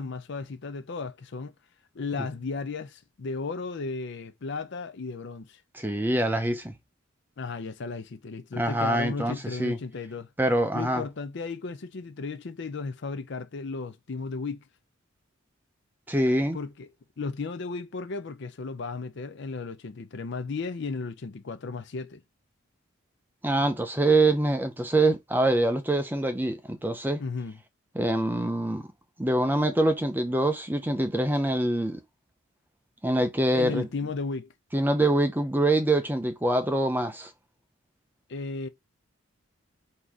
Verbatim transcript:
más suavecitas de todas, que son las diarias de oro, de plata y de bronce. Sí, ya las hice. Ajá, ya se las hiciste, listo. Ajá, entonces sí. ochenta y dos. Pero, Lo ajá. importante ahí con ese ochenta y tres y ochenta y dos es fabricarte los timos de wick. Sí. Porque los timos de wick, ¿por qué? Porque eso los vas a meter en el ochenta y tres más diez y en el ochenta y cuatro más siete. Ah, entonces, entonces, a ver, ya lo estoy haciendo aquí. Entonces, uh-huh. eh, de una meto el ochenta y dos y ochenta y tres en el, en el que... En el timo de wick. Timo de wick upgrade de ochenta y cuatro más. Eh,